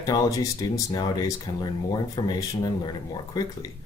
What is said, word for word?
Technology, students nowadays can learn more information and learn it more quickly.